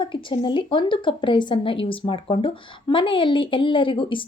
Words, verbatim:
ಕಿಚನ್ನಲ್ಲಿ ಒಂದು cup ರೈಸನ್ನು use ಮಾಡಿಕೊಂಡು ಮನೆಯಲ್ಲಿ ಎಲ್ಲರಿಗೂ ಇಷ್ಟ